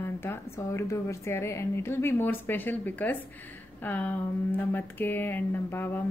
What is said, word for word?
ಅಂತ. ಸೊ ಅವ್ರದ್ದು ಬರ್ತಿದ್ದಾರೆ and it will be more special because ನಮ್ಮ ಅತ್ತಿಗೆ ಆ್ಯಂಡ್ ನಮ್ಮ ಬಾವ